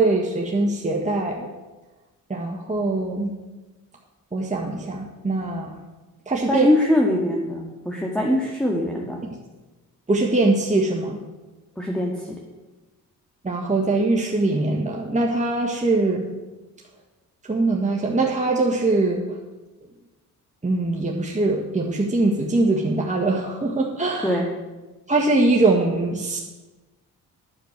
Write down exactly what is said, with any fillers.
会随身携带，然后我想一下，那它是在浴室里面的，不是在浴室里面的，不是电器是吗？不是电器。然后在浴室里面的，那它是中等大小，那它就是，嗯，也不是也不是镜子，镜子挺大的，对，它是一种